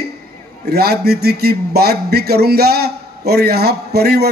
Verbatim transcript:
राजनीति की बात भी करूंगा और यहाँ परिवर्तन